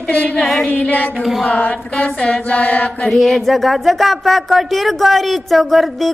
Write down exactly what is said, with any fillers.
घडीला धुवात कसं जाया रे जगा जगा पा कठीर गोरीचो गर्दी